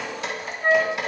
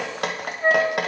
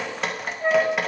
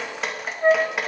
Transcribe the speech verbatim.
(no speech)